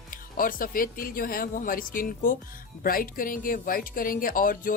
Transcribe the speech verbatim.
और सफ़ेद तिल जो है वो हमारी स्किन को ब्राइट करेंगे, वाइट करेंगे और जो